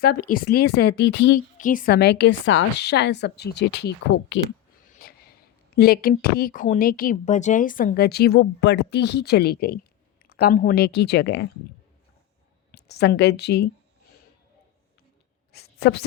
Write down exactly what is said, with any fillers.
सब इसलिए सहती थी कि समय के साथ शायद सब चीज़ें ठीक होगी, लेकिन ठीक होने की बजाय संगत जी वो बढ़ती ही चली गई, कम होने की जगह। संगत जी सबसे